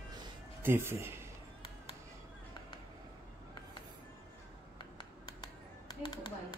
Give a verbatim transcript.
T V. Ini kok baik.